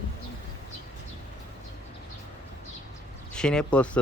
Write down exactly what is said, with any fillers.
She ne postu